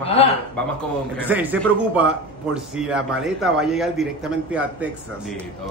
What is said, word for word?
Ah. Va más cómodo. Entonces él se preocupa por si la maleta va a llegar directamente a Texas. Sí,